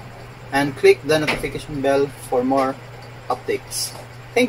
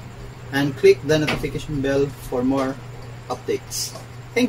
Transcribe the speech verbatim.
and click the notification bell for more updates.